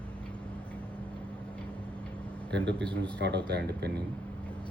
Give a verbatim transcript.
Ten rupees నుంచి start అవుతాయండి penning.